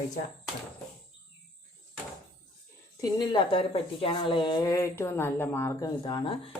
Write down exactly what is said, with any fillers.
കഴിച്ചാൽ തിന്നില്ലാത്തവരെ പറ്റിക്കാനുള്ള ഏറ്റവും നല്ല മാർഗം ഇതാണ്.